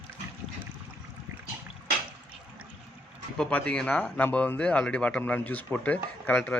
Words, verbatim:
இப்போ பார்த்தீங்கன்னா நம்ம வந்து ஆல்ரெடி வாட்டர்மெலன் ஜூஸ் போட்டு கலெக்டர்